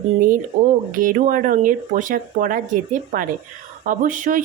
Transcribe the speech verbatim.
নীল ও গেরুয়া রঙের পোশাক পরা যেতে পারে। অবশ্যই